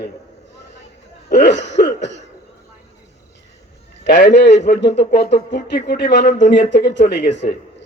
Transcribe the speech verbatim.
তাহলে এই পর্যন্ত কত কোটি কোটি মানুষ দুনিয়া থেকে চলে গেছে।